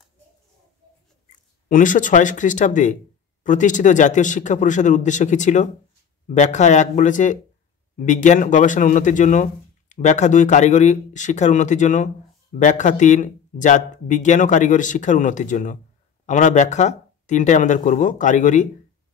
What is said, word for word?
উনিশশো ছয় খ্রিস্টাব্দে প্রতিষ্ঠিত জাতীয় শিক্ষা পরিষদের উদ্দেশ্য কী ছিল? ব্যাখ্যা এক বলেছে বিজ্ঞান গবেষণা উন্নতির জন্য, ব্যাখ্যা দুই কারিগরি শিক্ষার উন্নতির জন্য, ব্যাখ্যা তিন জাত বিজ্ঞান ও কারিগরি শিক্ষার উন্নতির জন্য। আমরা ব্যাখ্যা তিনটাই আমাদের করব, কারিগরি